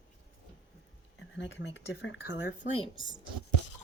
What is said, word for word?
And then I can make different color flames.